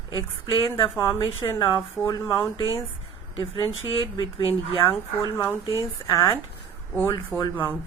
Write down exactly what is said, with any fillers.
explain the formation of fold mountains, differentiate between young fold mountains and old fold mountains.